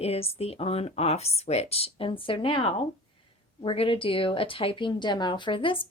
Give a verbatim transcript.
is the on-off switch. And so now we're going to do a typing demo for this